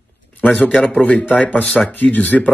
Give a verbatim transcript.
Mas eu quero aproveitar e passar aqui e dizer para